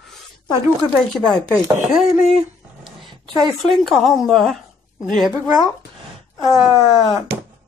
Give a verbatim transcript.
Nou, doe ik een beetje bij peterselie. Twee flinke handen, die heb ik wel. Uh,